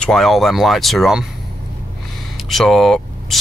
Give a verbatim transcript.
That's why all them lights are on. So